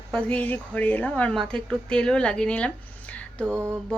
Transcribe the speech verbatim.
ধুয়ে যে ঘরে এলাম আর মাথায় একটু তেলও লাগিয়ে নিলাম। তো